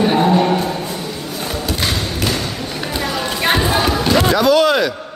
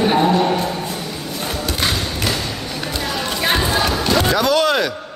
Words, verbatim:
Jawohl!